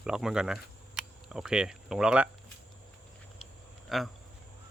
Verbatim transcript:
ล็อกมันก่อนนะโอเคลงล็อกแล้วอ้าว